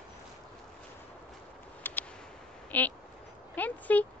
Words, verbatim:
Eh, Fancy.